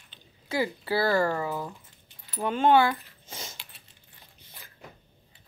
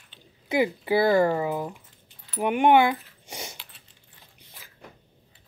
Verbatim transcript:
Good girl. One more.